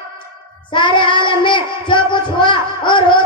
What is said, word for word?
सारे आलम में जो कुछ हुआ और हो